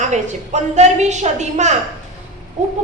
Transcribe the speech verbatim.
આવે છે. પંદરમી સદીમાં ઉપ